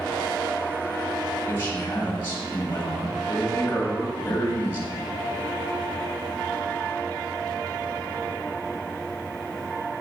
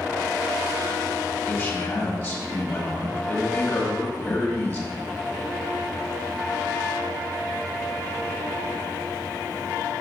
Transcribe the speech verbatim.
If she has, he went on, they make our work very easy.